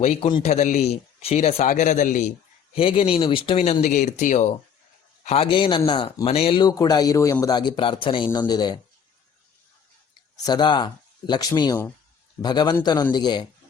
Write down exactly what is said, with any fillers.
ವೈಕುಂಠದಲ್ಲಿ ಕ್ಷೀರಸಾಗರದಲ್ಲಿ ಹೇಗೆ ನೀನು ವಿಷ್ಣುವಿನೊಂದಿಗೆ ಇರ್ತೀಯೋ ಹಾಗೇ ನನ್ನ ಮನೆಯಲ್ಲೂ ಕೂಡ ಇರು ಎಂಬುದಾಗಿ ಪ್ರಾರ್ಥನೆ ಇನ್ನೊಂದಿದೆ. ಸದಾ ಲಕ್ಷ್ಮಿಯು ಭಗವಂತನೊಂದಿಗೆ